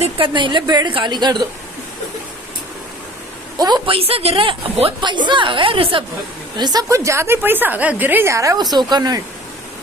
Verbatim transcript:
दिक्कत नहीं, ले बेड खाली कर दो। ओ वो पैसा गिर रहा है, बहुत पैसा आ गया ऋषभ ऋषभ कुछ ज्यादा ही पैसा आ गया, गिरे जा रहा है वो सोकर।